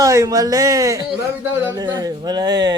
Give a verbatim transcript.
Ay, mali! Malapit daw, malapit daw. Mali.